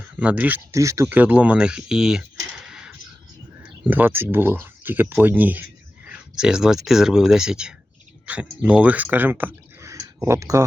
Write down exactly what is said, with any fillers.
на дві, дві штуки одломаних і двадцять було тільки по одній. Це я з двадцяти зробив десять нових, скажімо так, в лапках.